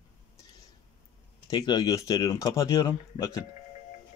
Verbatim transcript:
Tekrar gösteriyorum. Kapatıyorum. Bakın.